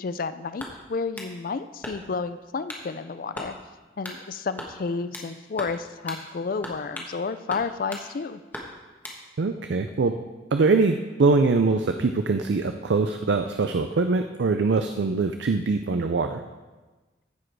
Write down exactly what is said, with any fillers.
Is at night where you might see glowing plankton in the water, and some caves and forests have glowworms or fireflies too. Okay. Well, are there any glowing animals that people can see up close without special equipment, or do most of them live too deep underwater?